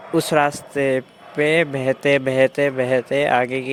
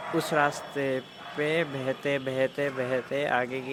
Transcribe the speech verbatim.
उस रास्ते पे बहते बहते बहते आगे की